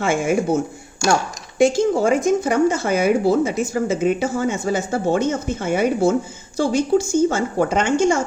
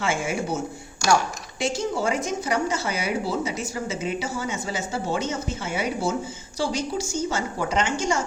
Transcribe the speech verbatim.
hyoid bone. Now, taking origin from the hyoid bone, that is from the greater horn as well as the body of the hyoid bone, so we could see one quadrangular